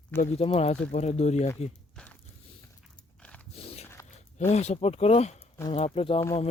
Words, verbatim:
બાકી તમારા હાથ ઉપર દોરી આખી. સપોર્ટ કરો. આપણે તો આમાં